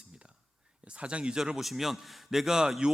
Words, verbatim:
있습니다. 사 장 이 절을 보시면 내가